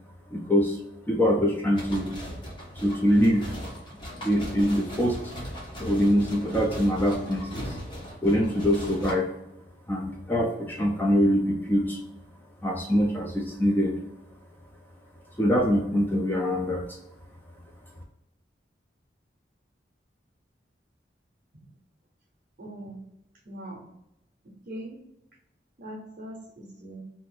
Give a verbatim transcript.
because people are just trying to to, to live. The, the, the first or the most important thing at that point is for them to just survive, and that affection cannot really be built as much as it's needed. So that's my point of view around that. Oh, wow. Okay, that's that's easy.